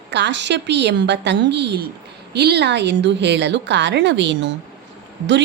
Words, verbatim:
ಕಾಶ್ಯಪಿ ಎಂಬ ತಂಗಿ ಇಲ್ಲ ಎಂದು ಹೇಳಲು ಕಾರಣವೇನು? ದುರ್ಯೋಧನ